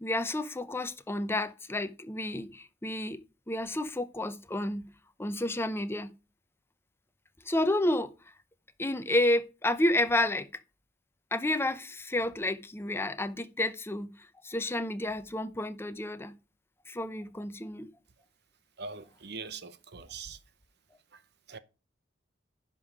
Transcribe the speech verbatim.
we are so focused on that, like we we we are so focused on on social media. So I don't know, in a have you ever like have you ever felt like you were addicted to social media at one point or the other? Before we continue. Um, yes, of course.